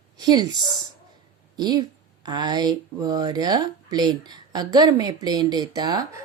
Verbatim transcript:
hills. If I were a plane, अगर मैं plane रहता